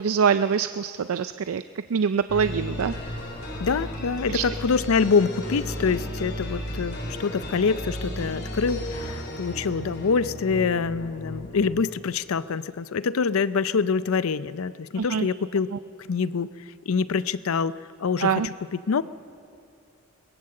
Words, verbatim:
визуального искусства даже скорее, как минимум наполовину, да? Да, да. Это как художественный альбом купить, то есть это вот э, что-то в коллекцию, что-то открыл, получил удовольствие, там, или быстро прочитал, в конце концов. Это тоже дает большое удовлетворение, да, то есть не то, что Мгм. я купил книгу и не прочитал, а уже Да. хочу купить новую,